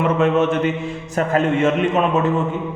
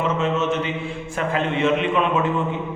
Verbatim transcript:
number पाइबा जदि sir खाली इयरली कौन बढ़िबो कि